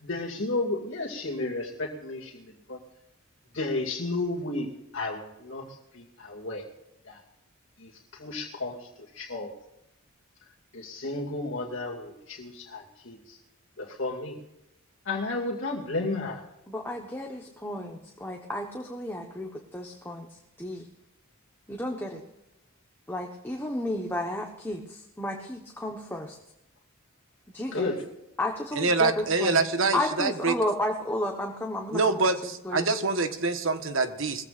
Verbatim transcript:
there is no way, yes, she may respect me, she may, but there is no way I would not be aware that if push comes to shove, the single mother will choose her kids before me. And I would not blame her. But I get his point. Like, I totally agree with this point, D. You don't get it. Like, even me, if I have kids, my kids come first. Do you Good. get it? I totally get like, this point. Like, should I, should I, I break... Hold up, I, hold up, I'm coming. I'm no, but I just want to explain something that this,